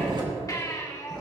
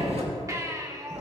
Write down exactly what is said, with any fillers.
(no speech)